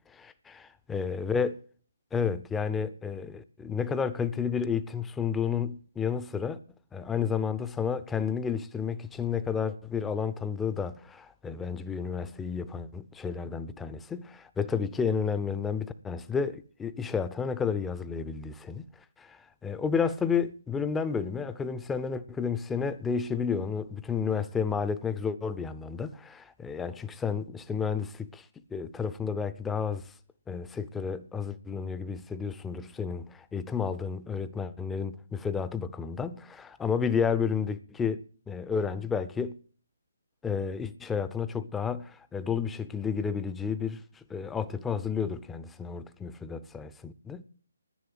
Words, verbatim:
Eee, ve evet, yani, eee, ne kadar kaliteli bir eğitim sunduğunun yanı sıra, eee, aynı zamanda sana kendini geliştirmek için ne kadar bir alan tanıdığı da, eee, bence bir üniversiteyi iyi yapan şeylerden bir tanesi. Ve tabii ki en önemlilerinden bir tanesi de i iş hayatına ne kadar iyi hazırlayabildiği seni. Eee, o biraz tabii bölümden bölüme, akademisyenden akademisyene değişebiliyor. Onu bütün üniversiteye mal etmek zor bir yandan da. Eee, yani çünkü sen işte mühendislik eee, tarafında belki daha az eee, sektöre hazırlanıyor gibi hissediyorsundur senin eğitim aldığın öğretmenlerin müfredatı bakımından. Ama bir diğer bölümdeki eee, öğrenci belki eee, iş hayatına çok daha eee, dolu bir şekilde girebileceği bir eee, altyapı hazırlıyordur kendisine oradaki müfredat sayesinde.